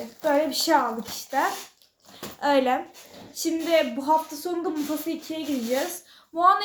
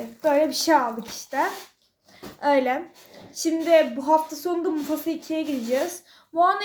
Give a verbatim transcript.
Böyle bir şey aldık işte. Öyle. Şimdi bu hafta sonunda Mufasa ikiye gideceğiz. Moana